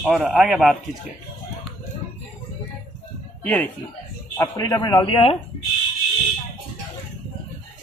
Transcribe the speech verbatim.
और आ गया बाहर खींच के। ये देखिए अब प्लेट हमने डाल दिया है।